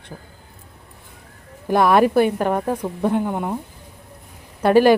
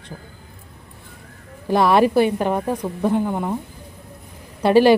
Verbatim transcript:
ఇలా ఆరిపోయిన తర్వాత శుభ్రంగా మనం తడి